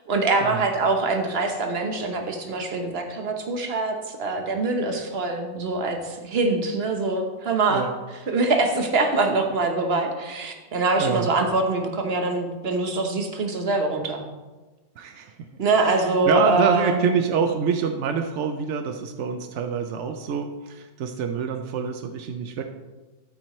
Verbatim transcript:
Und er war halt auch ein dreister Mensch. Dann habe ich zum Beispiel gesagt: „Hör mal zu, Schatz, äh, der Müll ist voll“, so als Hint, ne, so: „Hör mal, Ja, es wäre mal noch mal so weit.“ Dann habe ich immer so ja. Antworten wie bekommen: „Ja, dann, wenn du's doch siehst, bringst du selber runter.“ Ne, also, Ja, da erkenne ähm ich auch mich und meine Frau wieder. Das ist bei uns teilweise auch so, dass der Müll dann voll ist und ich ihn nicht